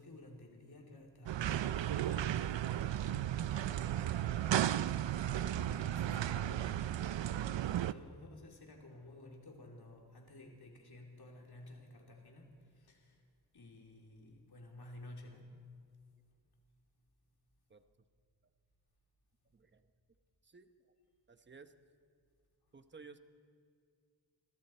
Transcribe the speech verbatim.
Entonces era como muy bonito cuando, antes de, de que lleguen todas las lanchas de Cartagena, y bueno, más de noche, ¿no? Exacto. Sí, así es. Justo yo